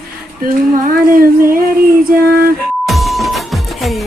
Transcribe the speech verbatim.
तुम्हारे मेरी जान।